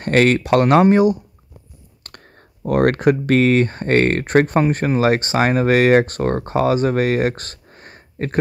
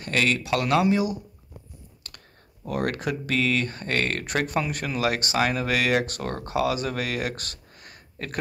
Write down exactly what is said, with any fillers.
a polynomial, or it could be a trig function like sine of ax or cos of ax. It could